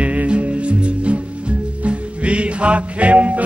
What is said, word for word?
Vi har kæmpet